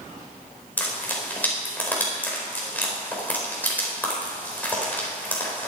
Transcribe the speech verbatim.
(no speech)